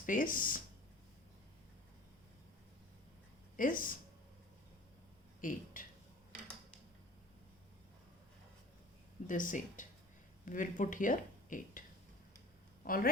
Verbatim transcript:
space is eight. This eight. We will put here eight. All right.